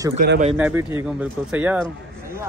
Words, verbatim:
शुक्र है भाई, मैं भी ठीक हूँ, बिल्कुल सही आ रहा हूँ।